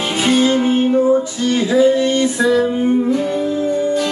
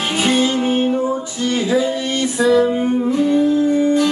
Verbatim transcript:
君の地平線